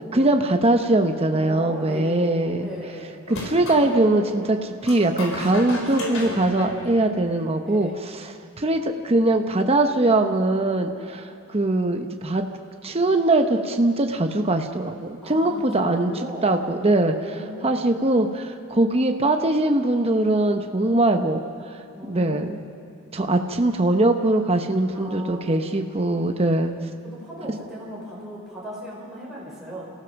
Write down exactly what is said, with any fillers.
그냥 바다 수영 있잖아요. 왜 그 프리다이빙은 진짜 깊이 약간 강 쪽으로 가서 해야 되는 거고 프리 그냥 바다 수영은 그 이제 바 추운 날도 진짜 자주 가시더라고요. 생각보다 안 춥다고 네 하시고 거기에 빠지신 분들은 정말 뭐 네 저 아침 저녁으로 가시는 분들도 계시고 네. 저도 파도 없을 때 한번 바도 바다 수영 한번 해 봐야겠어요.